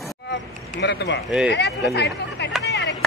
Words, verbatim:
मरतबा